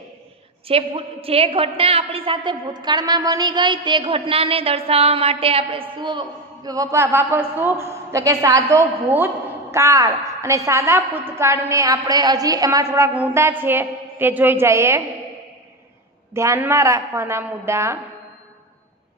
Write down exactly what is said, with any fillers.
જે જે ઘટના આપણી સાથે ભૂતકાળમાં બની ગઈ તે ઘટનાને દર્શાવવા માટે આપણે શું વાપરશું તો કે સાદો ભૂતકાળ। અને સાદા ભૂતકાળને આપણે હજી એમાં થોડાક મુદ્દા છે તે જોઈ જઈએ। ધ્યાનમાં રાખવાના મુદ્દા